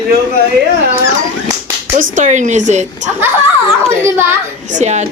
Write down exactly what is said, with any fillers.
Whose turn is it? Ako, ako, di ba? Si Ate.